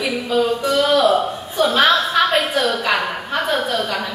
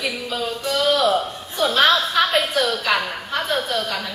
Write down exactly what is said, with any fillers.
กินเบอร์เกอร์ส่วนมากถ้าไปเจอกันถ้าเจอเจอกัน